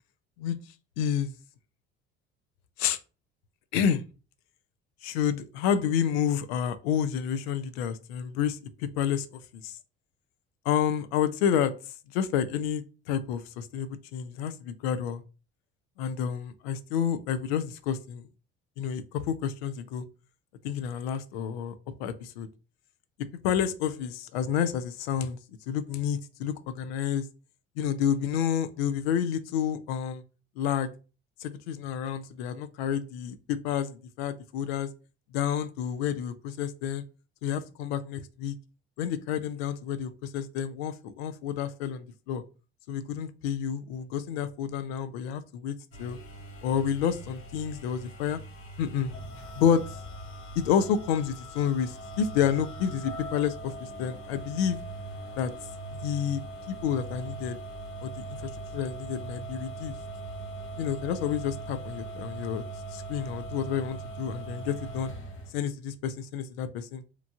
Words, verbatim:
which is should how do we move our old generation leaders to embrace a paperless office? Um, I would say that just like any type of sustainable change, it has to be gradual. And um, I still like we just discussed in you know a couple questions ago. I think in our last or upper episode, a paperless office, as nice as it sounds, it will look neat, it will look organized. You know, there will be no, there will be very little um lag. Secretary is not around, so they have not carried the papers, the file, the folders down to where they will process them. So you have to come back next week. When they carry them down to where they will process them, one, fo- one folder fell on the floor. So we couldn't pay you. We've gotten that folder now, but you have to wait till. Or we lost some things, there was a fire. Mm-mm. But it also comes with its own risks. If there are no, if it's a paperless office, then I believe that the people that are needed or the infrastructure that is needed might be reduced. You know, you can just always just tap on your on your screen or do whatever you want to do and then get it done. Send it to this person, send it to that person.